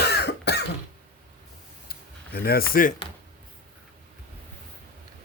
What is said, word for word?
And that's it.